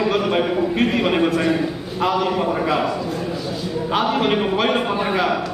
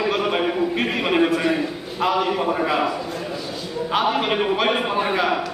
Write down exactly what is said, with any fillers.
गर्नुभएको कृति भनेको चाहिँ आदि पत्रकार। आदि भनेको पहिलो पत्रकार